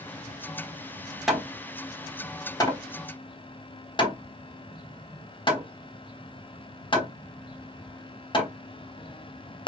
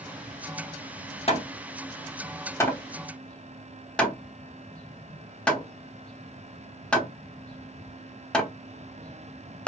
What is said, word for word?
(no speech)